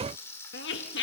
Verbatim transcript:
(no speech)